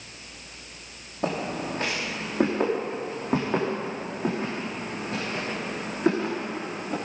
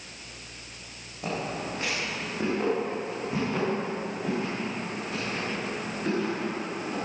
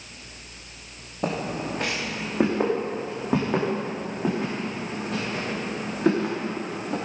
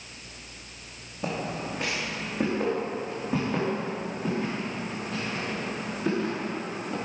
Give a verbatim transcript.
(no speech)